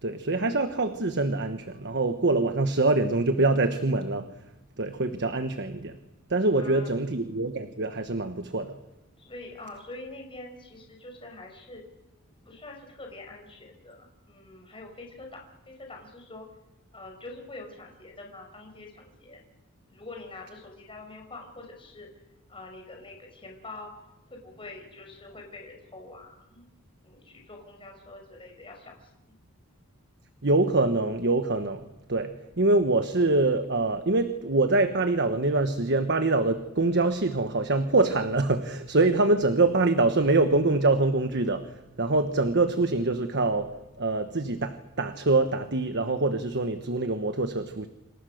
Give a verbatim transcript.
对，所以还是要靠自身的安全，然后过了晚上十二点钟就不要再出门了，对，会比较安全一点。但是我觉得整体我感觉还是蛮不错的。所以啊，所以那边其实就是还是不算是特别安全的。嗯，还有飞车党，飞车党是说，呃，就是会有抢劫的嘛，当街抢劫。如果你拿着手机在外面晃，或者是呃你的那个钱包会不会就是会被人偷啊？你去坐公交车之类的要小心。有可能，有可能，对，因为我是呃，因为我在巴厘岛的那段时间，巴厘岛的公交系统好像破产了，所以他们整个巴厘岛是没有公共交通工具的，然后整个出行就是靠呃自己打打车打的，然后或者是说你租那个摩托车出